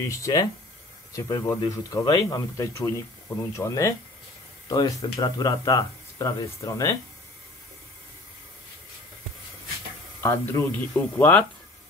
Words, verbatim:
Oczywiście ciepłej wody rzutkowej. Mamy tutaj czujnik podłączony. To jest temperatura ta z prawej strony. A drugi układ